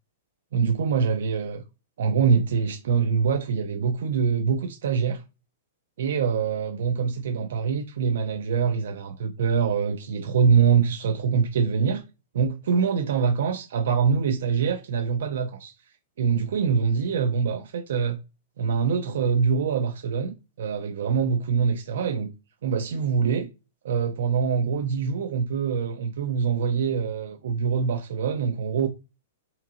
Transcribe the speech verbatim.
Donc du coup, moi, j'avais, heu, en gros, on était j'étais dans une boîte où il y avait beaucoup de beaucoup de stagiaires et heu, bon, comme c'était dans Paris, tous les managers, ils avaient un peu peur, heu, qu'il y ait trop de monde, que ce soit trop compliqué de venir. Donc tout le monde était en vacances, à part nous, les stagiaires, qui n'avions pas de vacances. Et donc du coup, ils nous ont dit, heu: «Bon, bah, en fait, heu, on a un autre, heu, bureau à Barcelone, heu, avec vraiment beaucoup de monde et cetera et donc bon, bah, si vous voulez, heu, pendant en gros dix jours, on peut, heu, on peut vous envoyer, heu, au bureau de Barcelone». Donc en gros